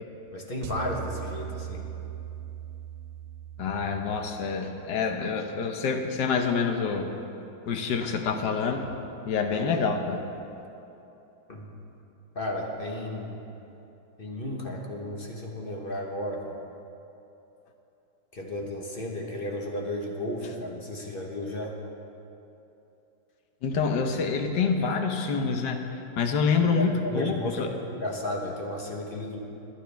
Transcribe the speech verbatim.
Mas tem vários desse jeito, assim. Ah, nossa, é, é, eu, eu sei, sei mais ou menos o, o estilo que você tá falando e é bem legal, cara. Cara, tem, tem um, cara, que eu não sei se eu vou lembrar agora, que é do Adam Sandler, que ele era um jogador de golfe, cara. Não sei se você já viu já. Então, eu sei, ele tem vários filmes, né? Mas eu lembro muito E ele pouco. gosta, engraçado, né? Tem uma cena que ele